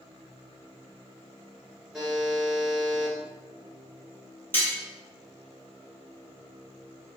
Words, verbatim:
(no speech)